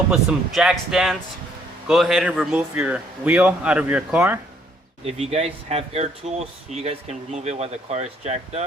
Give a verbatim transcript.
With some jack stands, go ahead and remove your wheel out of your car. If you guys have air tools, you guys can remove it while the car is jacked up.